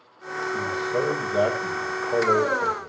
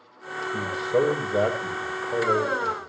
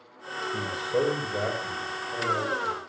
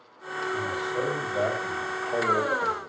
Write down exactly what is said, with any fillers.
Uh, so exactly. Hello.